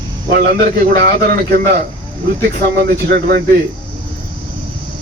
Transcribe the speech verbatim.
వాళ్ళందరికీ కూడా ఆదరణ కింద వృత్తికి సంబంధించినటువంటి